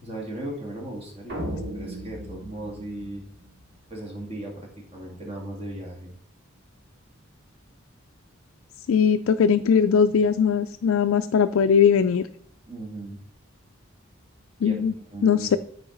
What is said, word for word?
O sea, yo no digo que a mí no me gustaría, pero es que de todos modos sí, pues es un día prácticamente nada más de viaje. Sí, tocaría incluir dos días más, nada más para poder ir y venir. Ujú. Y Mm, no en, sé.